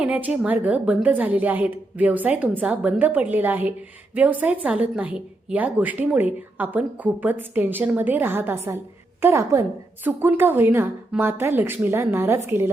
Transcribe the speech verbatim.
येण्याचे मार्ग बंद झालेले आहेत, व्यवसाय तुमचा बंद पडलेला आहे, व्यवसाय चालत नाही, या गोष्टीमुळे आपण खूपच टेन्शनमध्ये राहत असाल तर आपण चुकून का होईना माता लक्ष्मीला नाराज केलेला